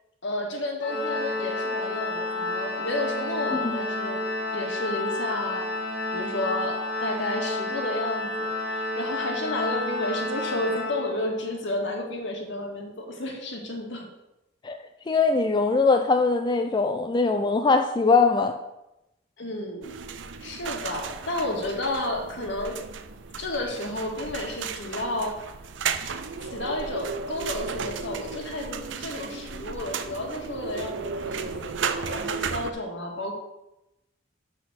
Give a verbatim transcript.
呃，这边冬天也是蛮冷的，可能没有秋那么冷，但是也是零下，比如说大概十度的样子。然后还是拿个冰美式，就是我已经冻得没有知觉了，拿个冰美式在外面走，所以是真的。是因为你融入了他们的那种那种文化习惯吗？嗯，是的，但我觉得可能这个时候冰美式主要起到一种功能性的效果，就它已经不是这种食物了，主要就是为了让你的口感香种啊，包括